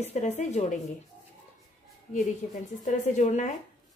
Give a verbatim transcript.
इस तरह से जोड़ेंगे। ये देखिए फ्रेंड्स, इस तरह से जोड़ना है।